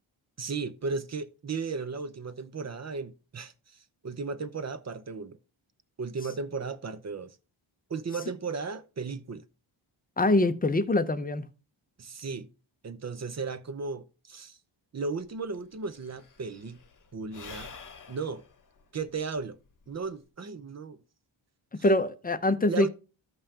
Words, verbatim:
Sí, pero es que dividieron la última temporada en última temporada parte uno, última temporada parte dos, última Sí. temporada película. Ah, y hay película también. Sí, entonces era como lo último, lo último es la película. No, ¿qué te hablo? No, ay, no. Pero eh, antes La, de, ul-